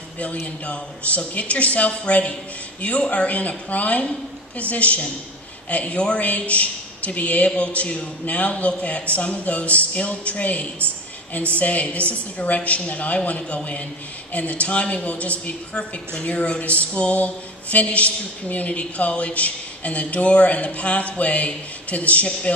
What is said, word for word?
billion dollars. So get yourself ready. You are in a prime position at your age to be able to now look at some of those skilled trades and say, this is the direction that I want to go in, and the timing will just be perfect when you're out of school, finished through community college, and the door and the pathway to the shipbuilding